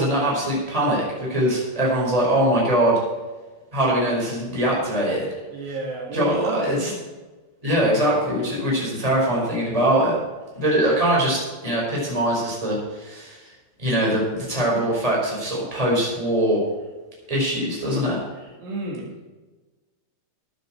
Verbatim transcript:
an absolute panic because everyone's like, oh my god, how do we know this is deactivated? Yeah. Do you know what that is? Yeah, exactly, which is, which is the terrifying thing about it. But it kind of just, you know, epitomises the, you know, the, the terrible effects of sort of post-war issues, doesn't it? Mm.